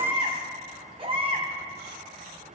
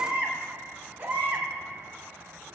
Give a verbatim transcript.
(no speech)